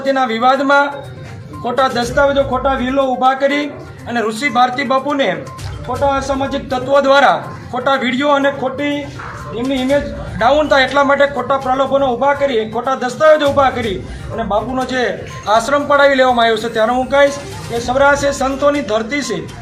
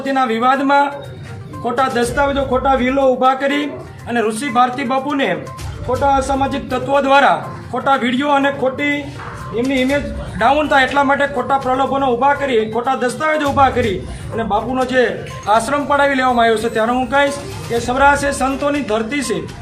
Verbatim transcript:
તેના વિવાદમાં ખોટા દસ્તાવેજો ખોટા વિલો ઊભા કરી અને ઋષિ ભારતી બાપુને ખોટા અસામાજિક તત્વો દ્વારા ખોટા વિડીયો અને ખોટી એમની ઇમેજ ડાઉન થાય એટલા માટે ખોટા પ્રલોભનો ઊભા કરી ખોટા દસ્તાવેજો ઊભા કરી અને બાપુનો જે આશ્રમ પડાવી લેવામાં આવ્યો છે ત્યારે હું કહીશ કે સૌરાષ્ટ્ર સંતોની ધરતી છે।